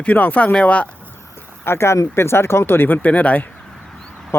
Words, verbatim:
พี่น้องฟังแน่ว่าอาการเป็นสัตว์ของตัวนี้เพิ่นเป็นจังได๋